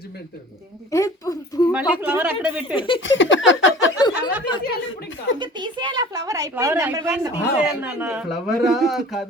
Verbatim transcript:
మళ్ళీ ఫ్లవర్ అక్కడ పెట్టారు. ఫ్లవర్ అయిపోయింది. ఫ్లవరా కాదు